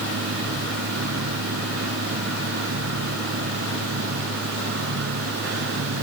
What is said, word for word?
(no speech)